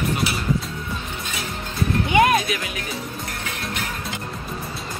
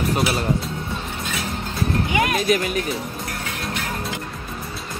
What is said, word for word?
सौ का लगा दे, दे दे